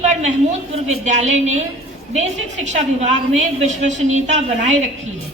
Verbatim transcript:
पर महमूदपुर विद्यालय ने बेसिक शिक्षा विभाग में विश्वसनीयता बनाए रखी है।